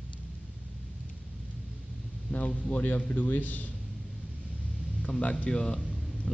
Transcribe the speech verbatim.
Now what you have to do is come back to your